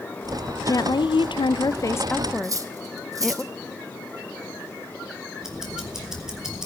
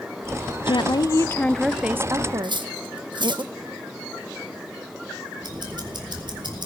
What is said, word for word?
Gently, he turned her face upward. It